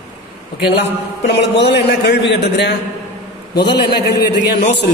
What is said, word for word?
ஓகேங்களா? இப்போ நம்மளுக்கு முதல்ல என்ன கேள்வி கேட்டிருக்கிறேன்? முதல்ல என்ன கேள்வி கேட்டிருக்கேன்? No solution.